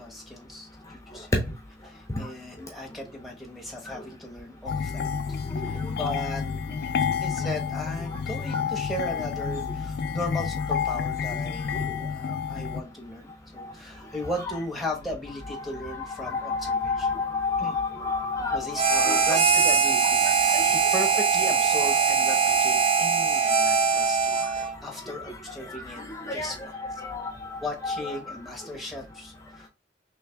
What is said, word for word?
skills that you're using. And I can't imagine myself having to learn all of that. But instead, I'm going to share another normal superpower that I uh, I want to learn. So I want to have the ability to learn from observation. Because this power grants me the ability to perfectly absorb and replicate any magical skill after observing it just once. Watching a master chef